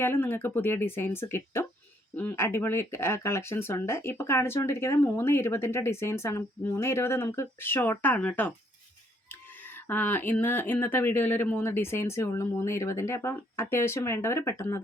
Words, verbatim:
ആയാലും നിങ്ങൾക്ക് പുതിയ ഡിസൈൻസ് കിട്ടും. അടിപൊളി കളക്ഷൻസ് ഉണ്ട്. ഇപ്പോൾ കാണിച്ചുകൊണ്ടിരിക്കുന്നത് മൂന്ന് ഇരുപതിൻ്റെ ഡിസൈൻസാണ്. മൂന്ന് ഇരുപത് നമുക്ക് ഷോർട്ടാണ് കേട്ടോ. ഇന്ന് ഇന്നത്തെ വീഡിയോയിൽ ഒരു മൂന്ന് ഡിസൈൻസേ ഉള്ളൂ മൂന്ന് ഇരുപതിൻ്റെ. അപ്പം അത്യാവശ്യം വേണ്ടവർ പെട്ടെന്ന്